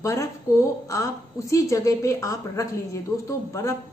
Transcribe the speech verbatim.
बर्फ को आप उसी जगह पे आप रख लीजिए दोस्तों। बर्फ